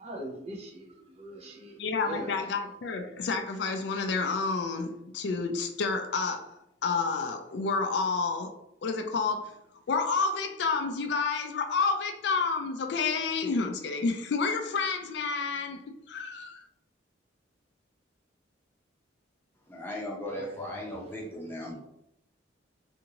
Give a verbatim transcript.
Yeah, like that guy sacrificed one of their own to stir up. Uh, we're all, what is it called? We're all victims, you guys. We're all victims, okay? No, I'm just kidding. We're your friends, man. I ain't gonna go that far. I ain't no victim now.